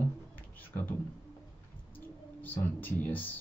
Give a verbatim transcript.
ska då som T S